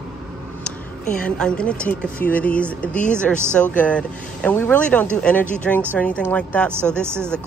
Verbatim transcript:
And I'm gonna take a few of these. These are so good. And we really don't do energy drinks or anything like that. So this is the